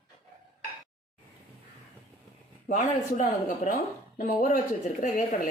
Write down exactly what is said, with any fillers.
வானல் சூடானதுக்கப்புறம் நம்ம ஊற வச்சு வச்சுருக்கிற வேர்க்கடலை